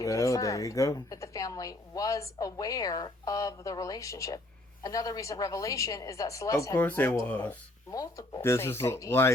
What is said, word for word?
Well, there you go. That the family was aware of the relationship. Another recent revelation is that Celeste of course had multiple, it was. multiple This is like